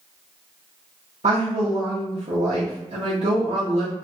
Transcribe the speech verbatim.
I have a longing for life, and I go on living